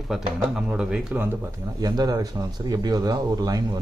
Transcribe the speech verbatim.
பார்த்தீங்கன்னா நம்மளோட வெஹிக்கிள் வந்து பார்த்தீங்கன்னா எந்த டைரக்ஷன் சரி எப்படி வருதா ஒரு லைன்